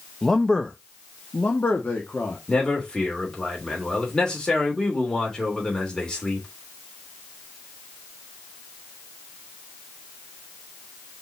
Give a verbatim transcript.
Lumber! Lumber, they cried. Never fear, replied Manuel. If necessary, we will watch over them as they sleep.